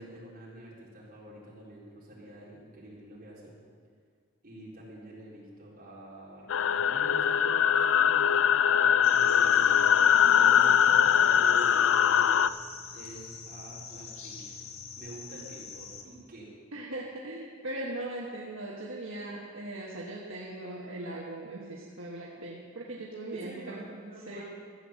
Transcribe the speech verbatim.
una de mis artistas favoritos también Rosalía, increíble lo que hace. Y también ya le he visto a, a Camilo Sesto, que hace también cosas muy buenas. Y una de mis artistas favoritas es a Blackpink. Me gusta el K-pop. ¿Y qué? Pero no entiendo, yo tenía, eh, o sea, yo tengo el álbum en físico de Blackpink porque yo tuve mi ¿En época, serio? No, no me sí, acuerdo.